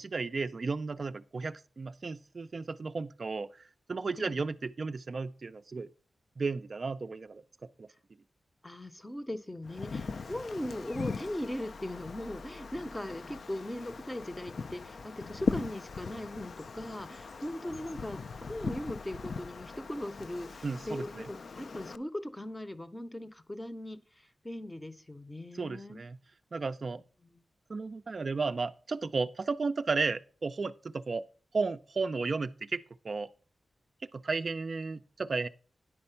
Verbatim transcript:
いちだいでそのいろんな例えばごひゃく、まあ、千数千冊の本とかをスマホいちだいで読めて読めてしまうっていうのはすごい便利だなと思いながら使ってます、日々。ああ、そうですよね。本を手に入れるっていうのも、なんか結構めんどくさい時代ってあって、図書館にしかない本とか、本当になんか本を読むっていうことにも一苦労するっうん、てそうですね。いうこと、やっぱそういうこと考えれば本当に格段に便利ですよそうですね。ね。だからその、スマホさえあれば、まあ、ちょっとこうパソコンとかでこう本ちょっとこう本本を読むって結構こう結構大変っちゃ大変